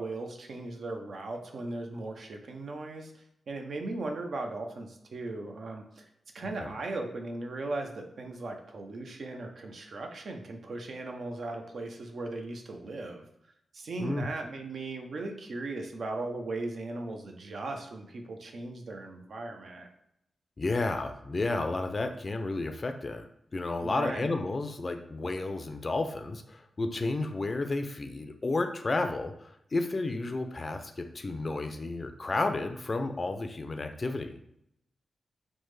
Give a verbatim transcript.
whales change their routes when there's more shipping noise, and it made me wonder about dolphins too. Um, it's kind of Okay. eye opening to realize that things like pollution or construction can push animals out of places where they used to live. Seeing Mm. that made me really curious about all the ways animals adjust when people change their environment. Yeah, yeah, a lot of that can really affect it. You know, a lot of Right. animals, like whales and dolphins, will change where they feed or travel if their usual paths get too noisy or crowded from all the human activity.